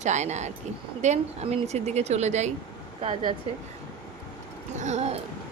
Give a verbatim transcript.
চায় না আর কি। দেন আমি নিচের দিকে চলে যাই, কাজ আছে।